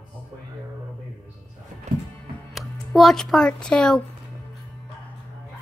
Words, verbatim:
Hopefully your little baby was inside. Watch part two.